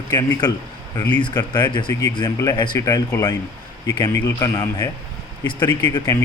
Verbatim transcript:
Chemical release करता है, जैसे कि एग्जांपल है एसिटाइल कोलाइन, ये केमिकल का नाम है। इस तरीके का केमिकल